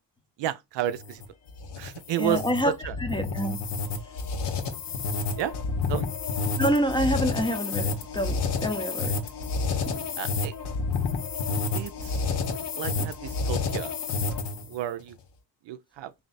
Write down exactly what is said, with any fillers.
Yeah, Caber Exquisito. It Yeah, was I such haven't a read it. No, yeah. So no, no, no, I haven't. I haven't read it. Tell me, tell me about it. uh, it, it's like a dystopia where you you have